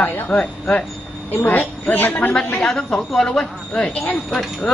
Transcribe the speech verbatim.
เฮ้ยเฮ้ยไอ้หมึกมันมันมันจะเอาทั้งสองตัวแล้วเว้ยเฮ้ยเฮ้ย